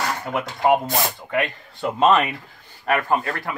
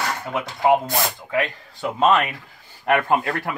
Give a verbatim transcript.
and what the problem was, okay? So mine, I had a problem every time